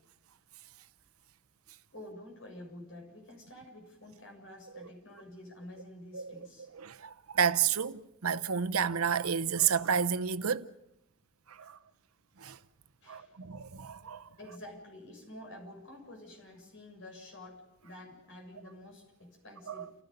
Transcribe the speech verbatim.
Oh, don't worry about that. We can start with phone cameras. The technology is amazing these days. That's true. My phone camera is surprisingly good. Exactly. It's more about composition and seeing the shot than having the most expensive